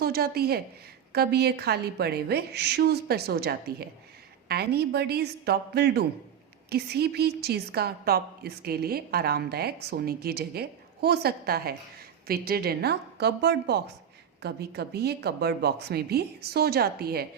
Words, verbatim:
सो जाती है, कभी ये खाली पड़े हुए शूज़ पर सो जाती है। एनीबडीज़ टॉप विल डू, किसी भी चीज़ का टॉप इसके लिए आरामदायक सोने की जगह हो सकता है। Fitted in a cupboard box, कभी कभी ये कबर्ड बॉक्स में भी सो जाती है।